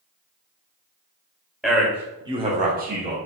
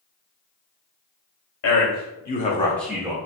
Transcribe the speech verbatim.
Eric, you have Rakit on